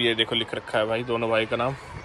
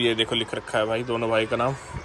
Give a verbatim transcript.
ये देखो लिख रखा है भाई दोनों भाई का नाम।